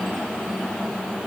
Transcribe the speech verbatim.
(no speech)